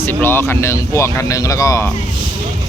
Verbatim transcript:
สิบล้อคันหนึ่งพ่วงคันหนึ่งแล้วก็